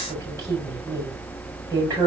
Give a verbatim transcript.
We can keep it moving. Encourage